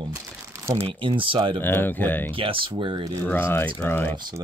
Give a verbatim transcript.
from the inside of the okay. like, guess where it is. Right, right. Off, so